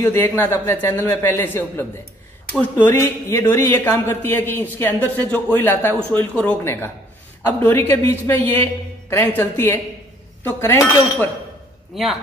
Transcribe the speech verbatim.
Video देखना तो अपने चैनल में पहले से उपलब्ध है। उस डोरी ये डोरी ये काम करती है कि इसके अंदर से जो ऑयल आता है उस ऑयल को रोकने का। अब डोरी के बीच में ये क्रैंक चलती है, तो क्रैंक के ऊपर यहाँ